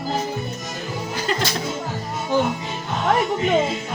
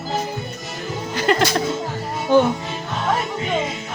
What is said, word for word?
Oh. Ay, buglo.